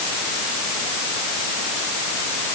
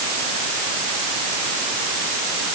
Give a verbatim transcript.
(no speech)